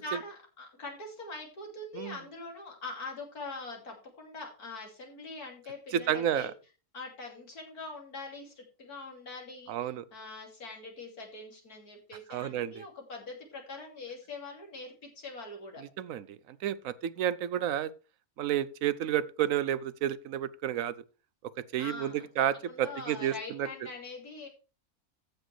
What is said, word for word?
చెప్ చాలా ఆహ్, కంఠస్థం అయిపోతుంది. హ్మ్. అందులోనూ అ అదొక తప్పకుండా ఆహ్, అసెంబ్లీ అంటే ఖచ్చితంగా. పిల్లలంటే ఆ టెన్షన్‌గా ఉండాలి, స్ట్రిక్ట్‌గా ఉండాలి. అవును. ఆహ్, స్టాండర్డ్ ఈస్ అటెన్షన్ అని జెప్పేసి అన్నీ అవునండి. ఒక పద్ధతి ప్రకారం జేసేవాళ్ళు, నేర్పిచ్చేవాళ్ళు గూడా. నిజమండి. అంటే ప్రతిజ్ఞ అంటే గూడా మళ్ళీ చేతులు కట్టుకొనో, లేకపోతే చేతుల కింద పెట్టుకొని గాదు. ఒక ఆ! చెయ్యి ముందుకు చాచి తప్పకుండా ప్రతిజ్ఞ రైట్ చేస్తున్నట్టు. హ్యాండ్ అనేది